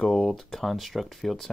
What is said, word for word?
gold construct field center.